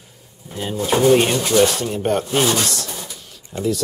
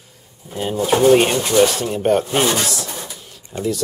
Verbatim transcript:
And what's really interesting about these are these